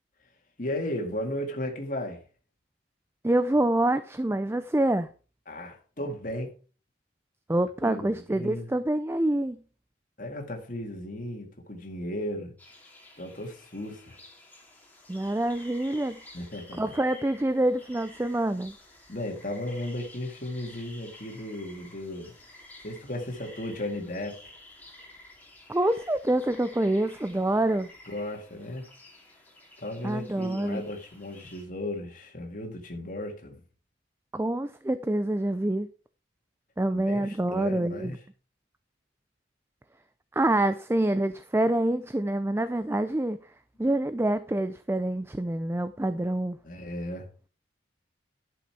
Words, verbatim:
E aí, boa noite, como é que vai? Eu vou ótima, e você? Ah, tô bem, Opa, gostei desse friozinho. tô bem aí, hein? Aí, tá friozinho, tô com dinheiro, então tô sussa. Maravilha. Qual foi a pedida aí do final de semana? Bem, tava vendo aqui os filmezinhos aqui do, do... Não sei se tu conhece esse ator, Johnny Depp. Com certeza que eu conheço, adoro, Gosta, né? Tava vendo aqui o adoro. Edward Mãos de Tesouros, já viu, do Tim Burton? Com certeza já vi. Também Meio adoro estranho, mas... ele. Ah, sim, ele é diferente, né? Mas na verdade, Johnny Depp é diferente, né? Não é o padrão. É...